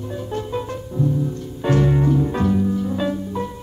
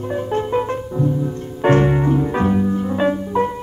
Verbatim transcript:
(no speech)